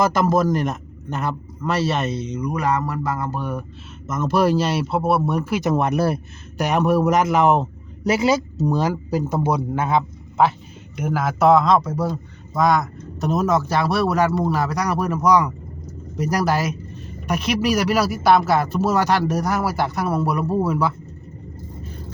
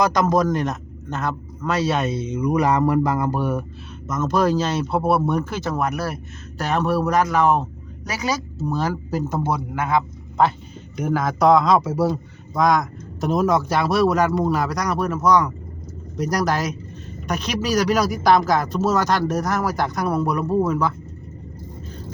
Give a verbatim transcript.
ก็ตำบลนี่แหละนะครับไม่ใหญ่หรูหราเหมือนบางอำเภอบางอำเภอใหญ่เพราะว่าเหมือนคือจังหวัดเลยแต่อำเภอบุรีรัมย์เราเล็กๆเหมือนเป็นตำบลนะครับไปเดินหน้าต่อเข้าไปเบิ่งว่าถนนออกจากอำเภอบุรีรัมย์มุ่งหน้าไปทางอำเภอน้ำพองเป็นจังใดถ้าคลิปนี้แต่พี่น้องติดตามกับสมมติว่าท่านเดินทางมาจากทางบางบัวลำพูเป็นปะ